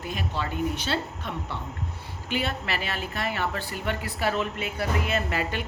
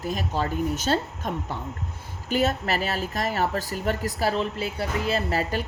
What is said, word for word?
हैं coordination compound. Clear, मैंने यहाँ लिखा है यहाँ पर सिल्वर किसका रोल प्ले कर रही है, मेटल